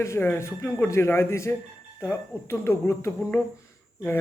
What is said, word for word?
Supreme court যে রায় দিয়েছে তা অত্যন্ত গুরুত্বপূর্ণ।